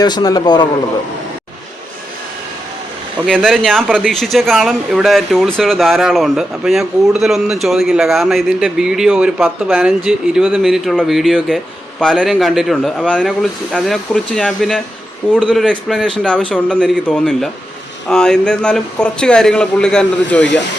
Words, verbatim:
അത്യാവശ്യം നല്ല പവറൊക്കെ ഉള്ളത്. ഓക്കെ, എന്തായാലും ഞാൻ പ്രതീക്ഷിച്ചേക്കാളും ഇവിടെ ടൂൾസുകൾ ധാരാളമുണ്ട്. അപ്പോൾ ഞാൻ കൂടുതലൊന്നും ചോദിക്കില്ല, കാരണം ഇതിൻ്റെ വീഡിയോ ഒരു പത്ത് പതിനഞ്ച് ഇരുപത് മിനിറ്റുള്ള വീഡിയോ ഒക്കെ പലരും കണ്ടിട്ടുണ്ട്. അപ്പോൾ അതിനെക്കുറിച്ച് അതിനെക്കുറിച്ച് ഞാൻ പിന്നെ കൂടുതലൊരു എക്സ്പ്ലനേഷൻ്റെ ആവശ്യം ഉണ്ടെന്ന് എനിക്ക് തോന്നുന്നില്ല. എന്നിരുന്നാലും കുറച്ച് കാര്യങ്ങൾ പുള്ളിക്കാരൻ്റെ അടുത്ത് ചോദിക്കാം.